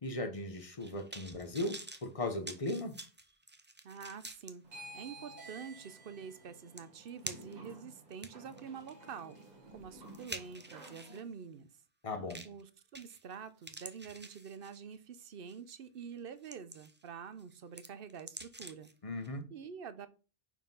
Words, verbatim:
e jardins de chuva aqui no Brasil, por causa do clima? Ah, sim. É importante escolher espécies nativas e resistentes ao clima local, como as suculentas e as gramíneas. Tá bom. Os substratos devem garantir drenagem eficiente e leveza, para não sobrecarregar a estrutura. Uhum. E adaptar